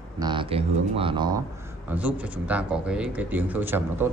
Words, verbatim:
là cái hướng mà nó giúp cho chúng ta có cái cái tiếng thơ trầm nó tốt